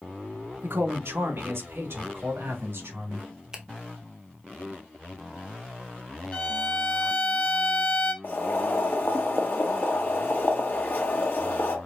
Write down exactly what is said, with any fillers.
We call him Charming, as Peyton called Athens charming.